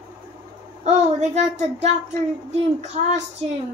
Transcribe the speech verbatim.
Oh, they got the Doctor Doom costume.